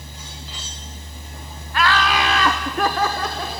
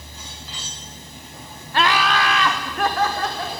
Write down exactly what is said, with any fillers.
Ah!